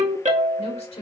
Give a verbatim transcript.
Notes to